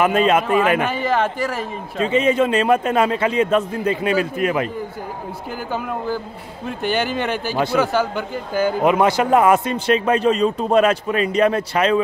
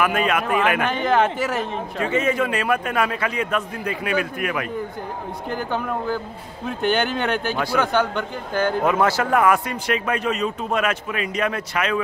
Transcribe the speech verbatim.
हम नहीं आते ही रहना, ये आते रहेंगे इंशाल्लाह, क्योंकि ये जो नेमत है ना हमें खाली ये दस दिन देखने मिलती है भाई। इसके लिए तो हम लोग पूरी तैयारी में रहते हैं कि पूरा साल भर के तैयारी। और माशाल्लाह आसिम शेख भाई जो यूट्यूबर आज पूरे इंडिया में छाए हुए